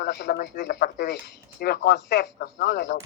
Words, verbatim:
no solamente de la parte de, de los conceptos, ¿no? De los